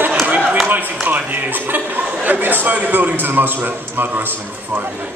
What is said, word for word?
we, we waited five years. But... We've been slowly building to the mud wrestling for five years.